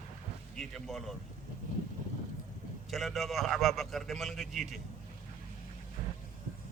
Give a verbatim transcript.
jiite mbooloo mi ca la doog a wax Ababacar demal nga jiite